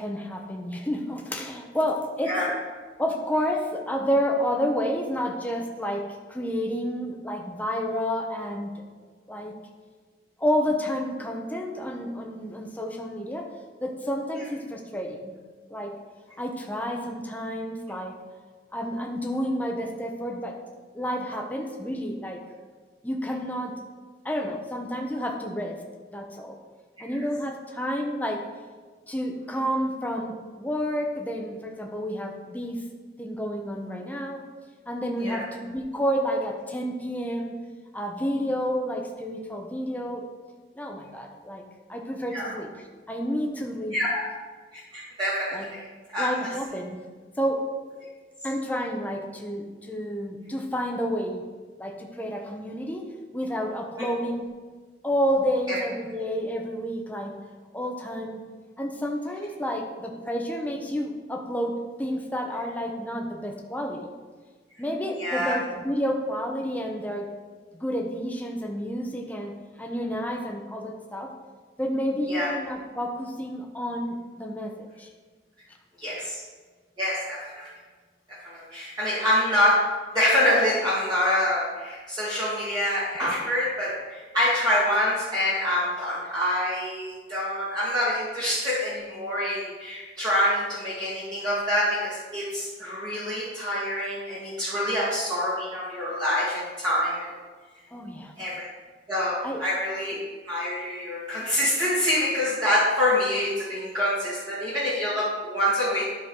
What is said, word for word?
can happen, you know. Well, it's of course uh, there are other ways, not just like creating like viral and like all the time content on, on, on social media, but sometimes it's frustrating. Like I try sometimes, like I'm, I'm doing my best effort, but life happens really. Like you cannot, I don't know, sometimes you have to rest, that's all. And you don't have time like to come from work. Then, for example, we have this thing going on right now, and then we have to record like at ten p m a video, like spiritual video. No, my God, like I prefer to sleep. I need to sleep. Like life happened. So I'm trying like to to to find a way, like to create a community without uploading all days, every day, every week, like all time. And sometimes like the pressure makes you upload things that are like not the best quality. Maybe the best video quality and their good editions and music and and you're nice and all that stuff, but maybe you're not focusing on the message. Yes. Yes, definitely. Definitely. I mean, I'm not definitely I'm not a social media expert, but I try once and I'm done. I don't I'm not interested anymore in trying to make anything of that because it's really tiring and it's really absorbing of your life and time Oh yeah. and everything. So I I really admire your consistency because that for me it's being consistent. Even if you look once a week,